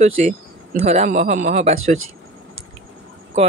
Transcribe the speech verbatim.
ଫୁଟୁଛି, ଧରା ମହ ମହ ବାସୁଛି।